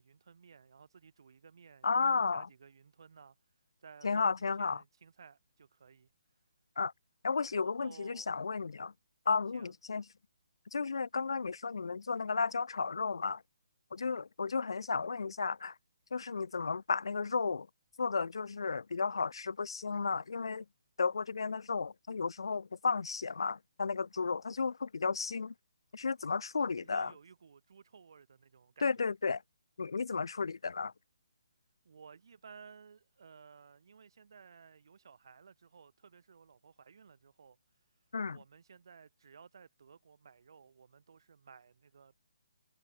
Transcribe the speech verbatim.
云吞面，然后自己煮一个面，然后加几个云吞呐、啊，再挺好挺好，青菜就可以。嗯，哎，我有个问题就想问你啊，啊，你先说，就是刚刚你说你们做那个辣椒炒肉嘛，我就我就很想问一下，就是你怎么把那个肉做的就是比较好吃不腥呢？因为德国这边的肉它有时候不放血嘛，它那个猪肉它就会比较腥，你是怎么处理的？有一股猪臭味的那种感觉。对对对，你你怎么处理的呢？我一般呃，因为现在有小孩了之后，特别是我老婆怀孕了之后，嗯，我们现在只要在德国买肉，我们都是买那个